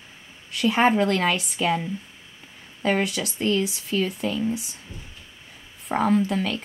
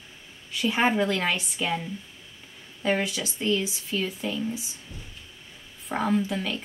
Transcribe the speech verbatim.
she had really nice skin. There was just these few things from the makeup